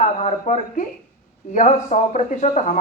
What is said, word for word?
आधार पर कि यह सौ प्रतिशत हमारा